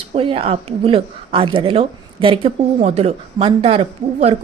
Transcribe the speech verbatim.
పోయే ఆ పువ్వులు, ఆ జడలో గరికె పువ్వు మొదలు మందార పువ్వు వరకు